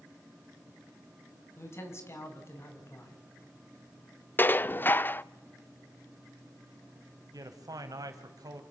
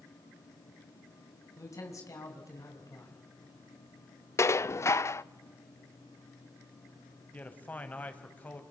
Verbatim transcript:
The lieutenant scowled but did not reply. You had a fine eye for color.